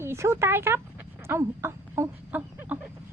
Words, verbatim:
สู้ตายครับเอาเอาเอาเอาเอา